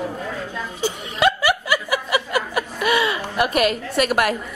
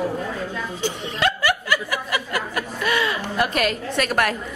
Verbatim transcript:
Okay, say goodbye.